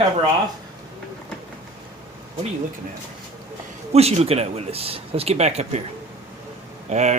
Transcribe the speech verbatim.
Cover off. What are you looking at? What are you looking at, Willis? Let's get back up here. Uh,